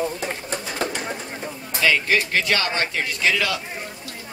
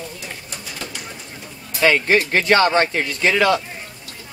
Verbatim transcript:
Hey, good good job right there. Just get it up.